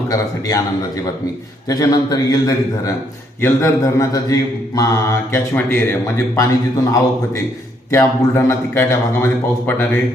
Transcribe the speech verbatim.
करासाठी आनंदाची बातमी. त्याच्यानंतर येलदरी धरण, येलदर धरणाचा जे कॅचमेंट एरिया म्हणजे पाणी जिथून आवक होते त्या बुलढाणा तिकडल्या भागामध्ये पाऊस पडणारे